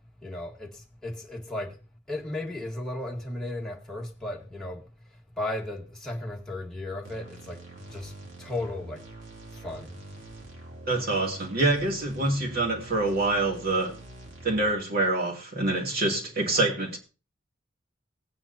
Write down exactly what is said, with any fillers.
you know, it's it's it's like it maybe is a little intimidating at first, but you know, by the second or third year of it, it's like just total like fun. That's awesome. Yeah, I guess once you've done it for a while, the the nerves wear off, and then it's just excitement.